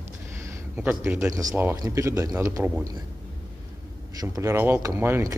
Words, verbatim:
Ну как передать на словах? Не передать, надо пробовать. Причем полировалка маленькая.